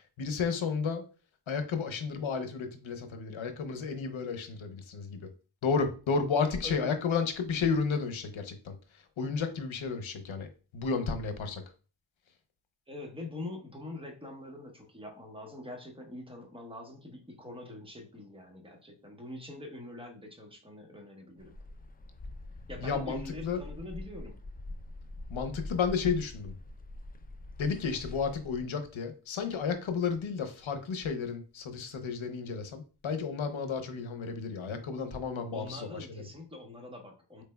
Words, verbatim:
Birisi en sonunda ayakkabı aşındırma aleti üretip bile satabilir. Ayakkabınızı en iyi böyle aşındırabilirsiniz gibi. Doğru. Doğru. Bu artık şey, ayakkabıdan çıkıp bir şey ürününe dönüşecek gerçekten. Oyuncak gibi bir şeye dönüşecek yani. Bu yöntemle yaparsak. Evet ve bunun bunun reklamlarını da çok iyi yapman lazım. Gerçekten iyi tanıtman lazım ki bir ikona dönüşebil yani gerçekten. Bunun için de ünlülerle de çalışmanı önerebilirim. Ya ben Ya ünlüleri mantıklı. tanıdığını biliyorum. Mantıklı, ben de şey düşündüm. Dedik ya işte bu artık oyuncak diye. Sanki ayakkabıları değil de farklı şeylerin satış stratejilerini incelesem. Belki onlar bana daha çok ilham verebilir ya. Ayakkabıdan tamamen bağımsız Onlar olan da şeyler. kesinlikle onlara da bak. On-